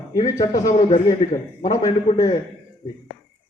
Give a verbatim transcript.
ఇవి చట్టసభలో జరిగే ఎన్నికలు మనం ఎన్నుకుంటే